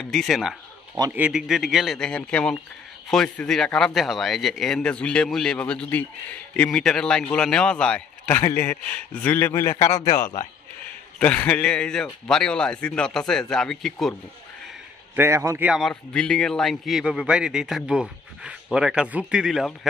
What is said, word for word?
দিছে না অন এই দিক দিয়ে গেলে দেখেন কেমন পরিস্থিতিটা খারাপ দেখা যায়। এই যে এন দিয়ে ঝুলে মুলে এভাবে যদি এই মিটারের লাইনগুলো নেওয়া যায় তাহলে ঝুলে মুলে খারাপ দেওয়া যায়। তাহলে এই যে বাড়িওয়ালা চিন্তা হচ্ছে যে আমি কি করবো, তো এখন কি আমার বিল্ডিংয়ের লাইন কি এইভাবে বাইরে দিয়ে থাকবো? ওর একটা যুক্তি দিলাম।